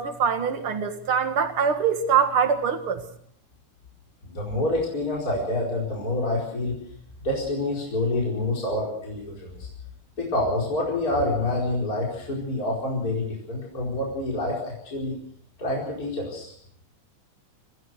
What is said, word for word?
we finally understand that every step had a purpose. The more experience I gather, the more I feel destiny slowly removes our illusions. Because what we are imagining life should be often very different from what we life actually trying to teach us.